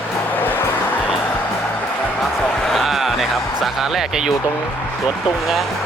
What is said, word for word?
อ่านี่ครับสาขาแรกจะอยู่ตรงสวนตุงนะ